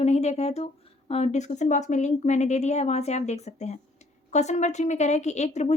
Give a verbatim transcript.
नहीं देखा है तो डिस्क्रिप्शन बॉक्स में लिंक मैंने दे दिया है, वहाँ से आप देख सकते हैं। क्वेश्चन नंबर थ्री में कह रहा है कि एक त्रिभुज